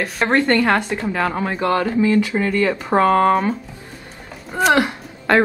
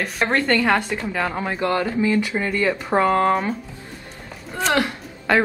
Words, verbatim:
Everything has to come down. Oh my god, me and Trinity at prom. Ugh.